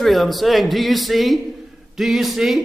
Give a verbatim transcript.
I'm saying, do you see? Do you see?